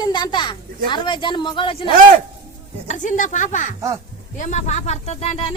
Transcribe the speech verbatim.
అంత అరవై జనం మొగలు వచ్చిన అరిసిందా పాప ఏమా పాప అర్థండి అని